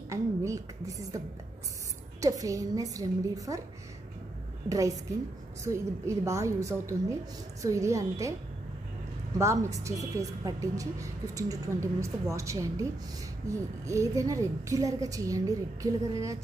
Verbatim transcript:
and milk. This is the best fairness remedy for dry skin. So ఇది ఇది బాగా use అవుతుంది. So ఇది అంతే బాగా మిక్స్ చేసి ఫేస్కి పట్టించి ఫిఫ్టీన్ టు ట్వంటీ మినిట్స్తో వాష్ చేయండి. ఈ ఏదైనా రెగ్యులర్గా చేయండి. రెగ్యులర్గా